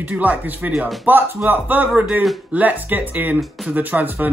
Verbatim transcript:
you do like this video. But without further ado, let's get into the transfer